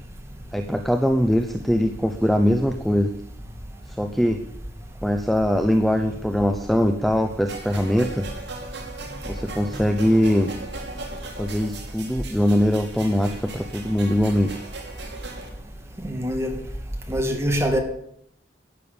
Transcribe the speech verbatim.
Aí para cada um deles você teria que configurar a mesma coisa. Só que com essa linguagem de programação e tal, com essa ferramenta, você consegue fazer isso tudo de uma maneira automática para todo mundo igualmente. Mas e o chalé?